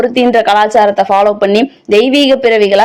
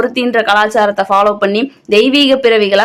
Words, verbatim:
பொருத்தின்ற கலாச்சாரத்தை ஃபாலோ பண்ணி தெய்வீக பிறவிகளா